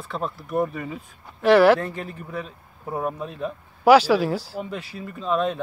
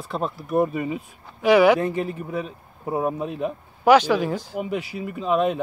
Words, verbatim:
kapaklı gördüğünüz evet. dengeli gübre programlarıyla başladınız. on beş yirmi gün arayla